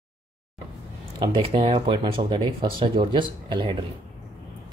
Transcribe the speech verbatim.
अब देखते हैं appointments of the day. First है जॉर्जेस एल हेनरी।